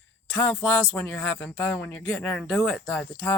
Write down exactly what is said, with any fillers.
time flies when you're having fun. When you're getting there and do it, though, the time